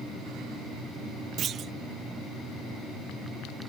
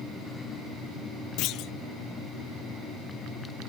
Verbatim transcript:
(no speech)